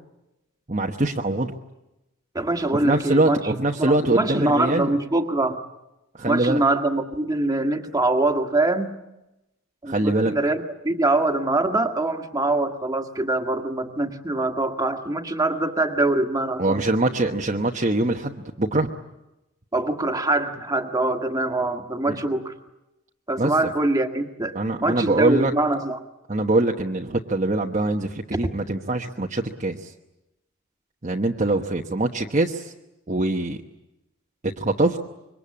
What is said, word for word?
وما عرفتوش تعوضوا. يا باشا بقول وفي لك نفس ايه، الوقت ماتش وفي نفس الوقت ماتش قدام النهارده الريال. مش بكره. خلي ماتش بالك النهارده المفروض ان ان انتوا تعوضوا، فاهم؟ خلي المفروض ان بالك ريال مدريد يعوض النهارده، هو مش معوض خلاص كده برضه. ما تنسى- ما اتوقعش الماتش النهارده ده بتاع الدوري بمعنى هو مش اصح. الماتش مش الماتش يوم الاحد بكره. او بكره حد حد اه تمام، اه ده الماتش بكره. فصباح بس الفل يعني انت. انا انا ماتش بقول الدوري بمعنى لك صح. انا بقول لك ان الخطه اللي بيلعب بيها هانز فليك دي ما تنفعش في ماتشات الكاس. لان انت لو في في ماتش كاس واتخطفت